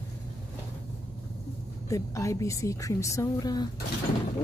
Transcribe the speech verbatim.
the I B C cream soda.